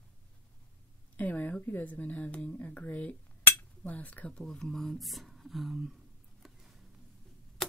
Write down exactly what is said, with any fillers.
Anyway, I hope you guys have been having a great last couple of months. Um,